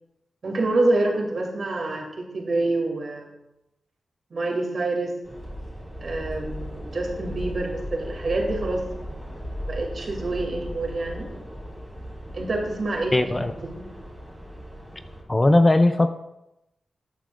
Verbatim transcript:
ممكن وانا صغيرة كنت بسمع كيتي بيري ومايلي سايرس، آم، جاستن بيبر، بس الحاجات دي خلاص مبقتش ذوقي anymore يعني. انت بتسمع ايه ايه تاني؟ بقى؟ هو انا بقالي فتره